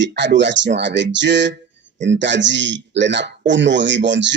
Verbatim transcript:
adoration avec Dieu, nous t'a dit, les n'a honoré bon Dieu.